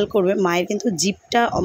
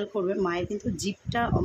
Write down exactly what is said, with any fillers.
করবে। মায়ের কিন্তু জিভটা